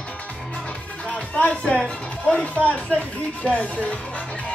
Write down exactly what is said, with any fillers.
Now, five cents, forty-five seconds each, dancers.